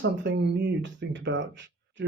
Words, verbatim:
something new to think about